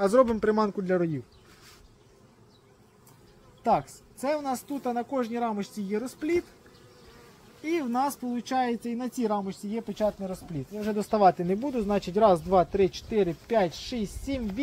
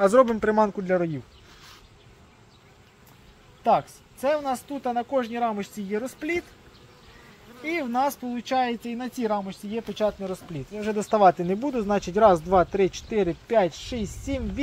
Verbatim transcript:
А зробимо приманку для роїв. Так, це у нас тут на кожній рамочці є розпліт. І в нас, виходить, і на цій рамочці є печатний розпліт. Я вже доставати не буду, значить, раз, два, три, чотири, п'ять, шість, сім, вісім.